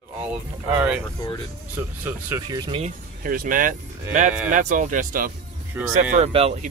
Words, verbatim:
All of all right. recorded. So so so here's me. Here's Matt. Yeah. Matt's Matt's all dressed up, sure except am. for a belt. He